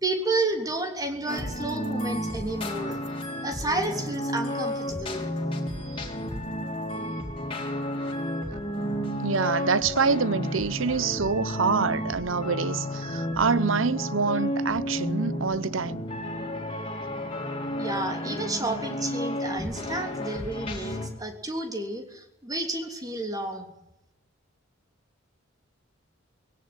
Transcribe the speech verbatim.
People don't enjoy slow movements anymore. A silence feels uncomfortable. Yeah, that's why the meditation is so hard uh, nowadays. Our minds want action all the time. Yeah, even shopping changed. Uh, instant delivery means a two day waiting feel long.